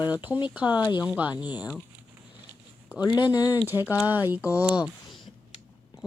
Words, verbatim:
토미카 이런 거 아니에요. 원래는 제가 이거